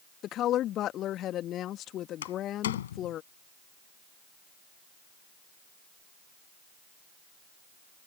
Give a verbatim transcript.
the colored butler had announced with a grand flourish.